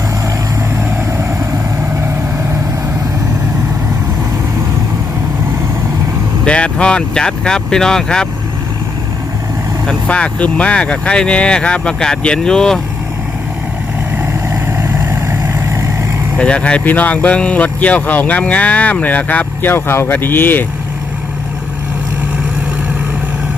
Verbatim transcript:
แดดฮ้อนจัดครับพี่น้องครับทันฟ้าคึมมากกับไข่แน่ครับอากาศเย็นอยู่ก็อยากให้พี่น้องเบิ้งรถเกี่ยวเขางามๆเลยนะครับเกี่ยวเขาก็ดี